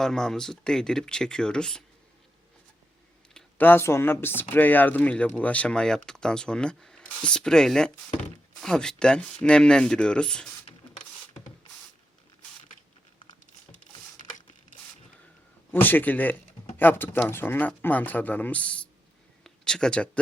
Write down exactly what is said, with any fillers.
parmağımızı değdirip çekiyoruz. Daha sonra bir sprey yardımıyla bu aşamayı yaptıktan sonra bir sprey ile hafiften nemlendiriyoruz. Bu şekilde yaptıktan sonra mantarlarımız çıkacaktır.